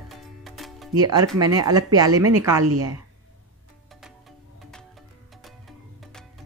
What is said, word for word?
ये अर्क मैंने अलग प्याले में निकाल लिया है।